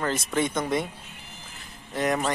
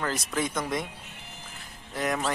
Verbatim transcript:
spray também. É, mas